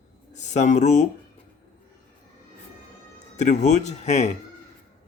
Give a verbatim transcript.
समरूप त्रिभुज हैं।